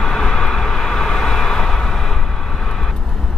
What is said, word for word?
(no speech)